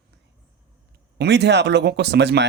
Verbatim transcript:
उम्मीद है आप लोगों को समझ में आया